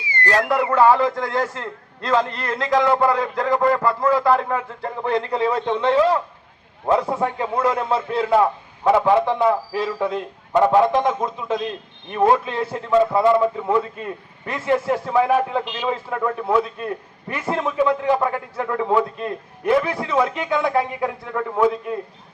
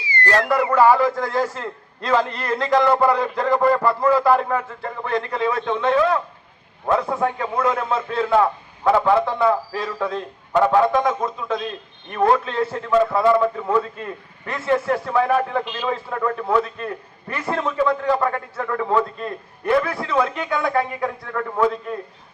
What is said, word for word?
మీ అందరూ కూడా ఆలోచన చేసి ఇవన్నీ ఈ ఎన్నికల లోపల రేపు జరగబోయే పదమూడవ తారీఖు నాడు జరగబోయే ఎన్నికలు ఏవైతే ఉన్నాయో వరుస సంఖ్య మూడో నెంబర్ పేరున మన భరతన్న పేరుంటది, మన భరతన్న గుర్తుంటది. ఈ ఓట్లు వేసేది మన ప్రధానమంత్రి మోదీకి, బీసీ ఎస్సీ ఎస్టీ మైనార్టీలకు విలువ ఇస్తున్నటువంటి మోదీకి, బీసీని ముఖ్యమంత్రిగా ప్రకటించినటువంటి మోదీకి, ఏబీసీని వర్గీకరణకు అంగీకరించినటువంటి మోదీకి